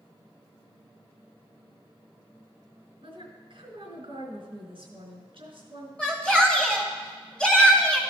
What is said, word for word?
Mother, come around the garden with me this morning. Just one... I'll kill you! Get out of here!